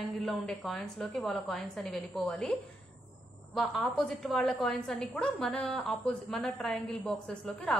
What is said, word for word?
యాంగిల్లో ఉండే కాయిన్స్లోకి వాళ్ళ కాయిన్స్ అని వెళ్ళిపోవాలి. ఆపోజిట్ వాళ్ళ కాయిన్స్ అన్ని కూడా మన ఆపోజిట్ మన ట్రయాంగిల్ బాక్సెస్లోకి రా